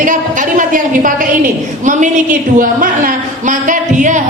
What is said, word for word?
Ketika kalimat yang dipakai ini memiliki dua makna, maka dia